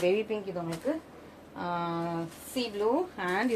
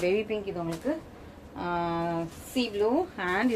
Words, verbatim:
baby pink இது உங்களுக்கு sea blue and